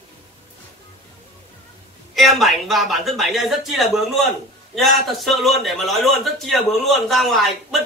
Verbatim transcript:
Em Bảnh và bản thân Bảnh đây rất chi là bướng luôn nha, thật sự luôn, để mà nói luôn, rất chi là bướng luôn. Ra ngoài bất